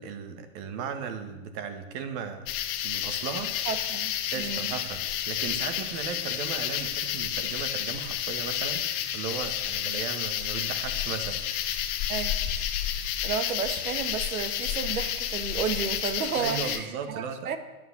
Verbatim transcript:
ال المعنى ال بتاع الكلمة من أصلها هافهم، قشطة إمم. هافهم، لكن ساعات ممكن ألاقي الترجمة ألاقي مشكلة إن الترجمة ترجمة حرفية مثلًا، اللي هو أنا بالاقيها ما ما بتضحّكش مثلًا. أيوه، اللي هو ما تبقاش فاهم بس في صوت ضحك في الaudio فاللي هو أيوه بالضبط، اللي أنا هو مش ت فاهم.